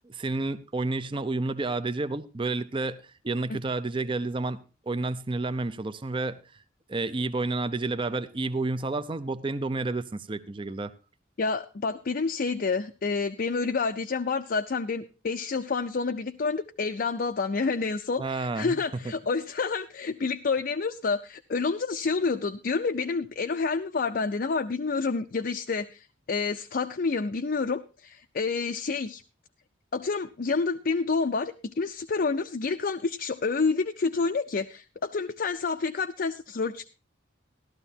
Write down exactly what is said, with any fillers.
Senin oynayışına uyumlu bir A D C bul. Böylelikle yanına kötü A D C geldiği zaman oyundan sinirlenmemiş olursun ve e, iyi bir oynayan A D C ile beraber iyi bir uyum sağlarsanız bot lane'i domine edebilirsiniz sürekli bir şekilde. Ya bak benim şeydi, e, benim öyle bir A D C'm vardı zaten, benim beş yıl falan biz onunla birlikte oynadık. Evlendi adam yani en son. Ha. O yüzden birlikte oynayamıyoruz da. Öyle olunca da şey oluyordu. Diyorum ya, benim Elo Hell mi var bende, ne var bilmiyorum. Ya da işte e, stuck mıyım bilmiyorum. E, şey atıyorum, yanında benim Doğum var. İkimiz süper oynuyoruz. Geri kalan üç kişi öyle bir kötü oynuyor ki. Atıyorum bir tanesi A F K, bir tanesi troll